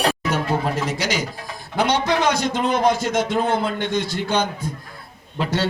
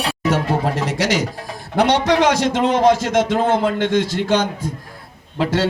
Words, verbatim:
ಮಾಡಿದೆ ಕನೆ ನಮ್ಮ ಅಪ್ಪ ಭಾಷೆ ತುಳುವ ಭಾಷೆದ ತುಳುವ ಮಣ್ಣದ ಶ್ರೀಕಾಂತ್ ಭಟ್ರೆ